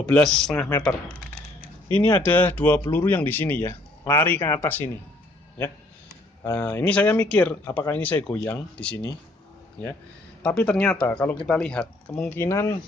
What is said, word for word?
dua belas setengah meter. Ini ada dua peluru yang di sini ya, lari ke atas ini ya. Nah, ini saya mikir apakah ini saya goyang di sini ya. Tapi ternyata kalau kita lihat kemungkinan